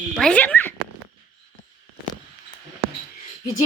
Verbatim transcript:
पाहिजे ना.